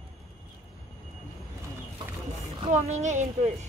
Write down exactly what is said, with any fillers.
Coming into it.